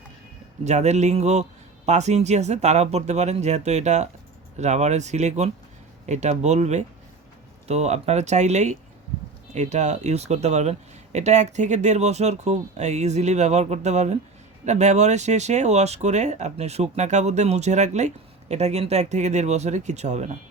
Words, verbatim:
যাদের লিঙ্গ পাঁচ ইঞ্চি আছে তারাও পরতে পারেন, যেহেতু এটা রাবারের সিলিকন, এটা বলবে। তো আপনারা চাইলেই এটা ইউজ করতে পারবেন। এটা এক থেকে দেড় বছর খুব ইজিলি ব্যবহার করতে পারবেন। এটা ব্যবহারের শেষে ওয়াশ করে আপনি শুকনা কাপড় দিয়ে মুছে রাখলেই এটা কিন্তু এক থেকে দেড় বছরে কিছু হবে না।